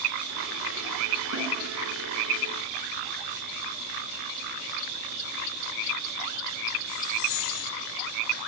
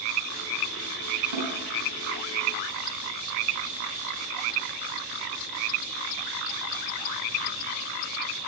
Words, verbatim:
(no speech)